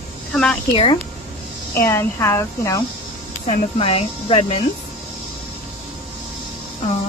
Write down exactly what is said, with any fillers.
come out here and have, you know, some of my Redmonds. Um,